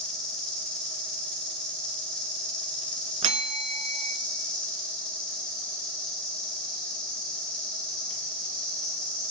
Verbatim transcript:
(no speech)